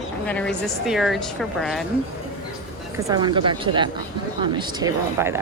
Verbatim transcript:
I'm gonna resist the urge for bread because I want to go back to that Amish table and buy that.